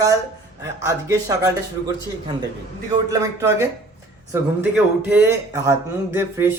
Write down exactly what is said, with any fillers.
কাল আজকে সকালটা শুরু করছি এখান থেকে ঘুম থেকে উঠলাম একটু আগে। সো ঘুম থেকে উঠে হাত মুখ দিয়ে ফ্রেশ